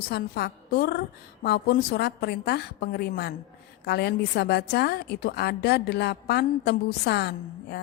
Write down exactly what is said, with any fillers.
urusan faktur maupun surat perintah pengiriman. Kalian bisa baca itu ada delapan tembusan ya.